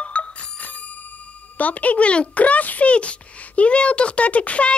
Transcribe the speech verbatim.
Pap, ik wil een krasfiets. Je wilt toch dat ik veilig